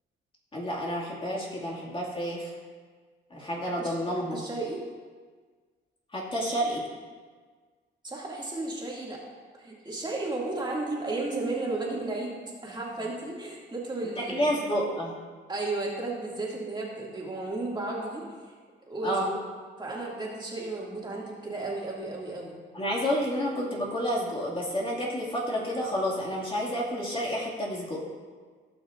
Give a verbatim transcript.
لا انا ما بحبهاش كده، انا بحبها فراخ، حاجه انا حتى ضمناها. الشرقي. حتى الشرقي. صح، بحس ان الشرقي لا، الشرقي موجود عندي بايام زمان لما باجي من العيد، عارفه انتي، نطلب ال... بتعمليها ال... سجق؟ ايوه التلات بالذات اللي هي بت- بيبقوا معمولين بعض دي، اه. وسجق. فانا بجد الشرقي موجود عندي بكده قوي قوي قوي قوي. انا عايزه اقول لك ان انا كنت باكلها سجق، بس انا جات لي فتره كده خلاص انا مش عايزه اكل الشرقي حتى بسجق.